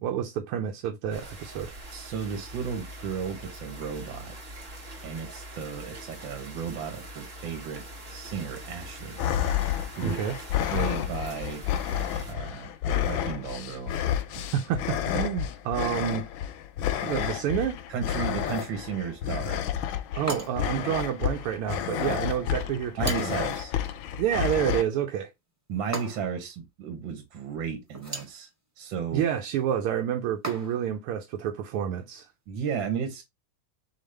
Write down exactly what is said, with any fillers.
What was the premise of the episode? So this little girl gets a robot, and it's the it's like a robot of her favorite singer, Ashley. Okay. Played by uh, Doll Girl. um, the, the singer? Country, the country singer's daughter. Oh, uh, I'm drawing a blank right now, but yeah, I know exactly who you're talking about. Miley Cyrus. Yeah, there it is. Okay. Miley Cyrus was great in this. So yeah, she was. I remember being really impressed with her performance. Yeah, I mean, it's